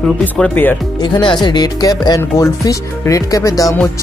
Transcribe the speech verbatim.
Rupees করে pair. এখানে আছে red cap and gold fish. Red ক্যাপের দাম হচ্ছে